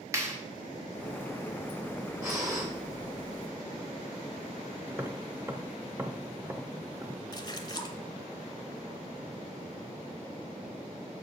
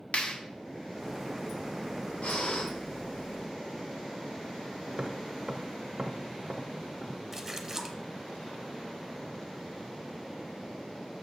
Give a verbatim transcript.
(no speech)